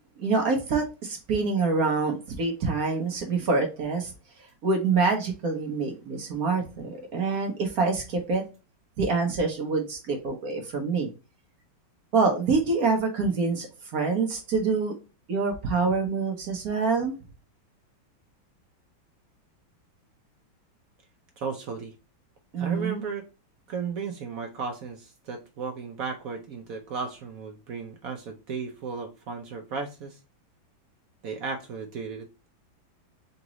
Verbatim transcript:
You know, I thought spinning around three times before a test would magically make me smarter. And if I skip it, the answers would slip away from me. Well, did you ever convince friends to do your power moves as well? Totally. I Mm-hmm. remember convincing my cousins that walking backward into the classroom would bring us a day full of fun surprises. They actually did it,